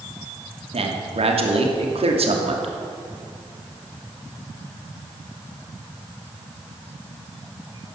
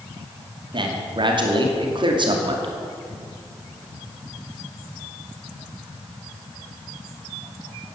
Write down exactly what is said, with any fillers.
Then, gradually, it cleared somewhat.